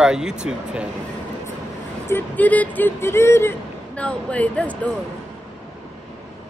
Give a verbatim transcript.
Our YouTube channel. No, wait, that's Dora.